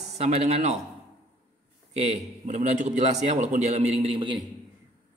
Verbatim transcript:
sampai dengan nol. Oke, mudah-mudahan cukup jelas ya, walaupun dia agak miring-miring begini.